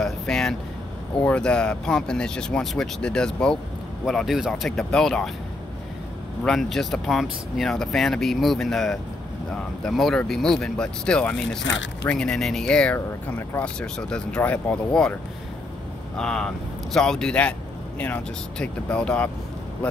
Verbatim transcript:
fan or the pump and it's just one switch that does both, what I'll do is I'll take the belt off, run just the pumps, you know, the fan will be moving, the um, the motor will be moving, but still, I mean, it's not bringing in any air or coming across there, so it doesn't dry up all the water. Um, so I'll do that, you know, just take the belt off, let